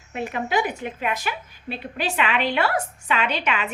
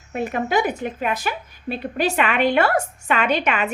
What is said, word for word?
Welcome to rich like fashion. మీకు ఇప్పుడు ఈ శారీలో శారీ టాజీ